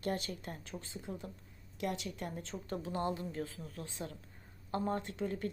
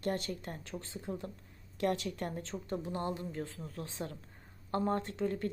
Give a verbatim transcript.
Gerçekten çok sıkıldım. Gerçekten de çok da bunaldım diyorsunuz dostlarım. Ama artık böyle bir